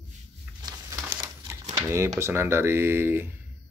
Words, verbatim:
Ini pesanan dari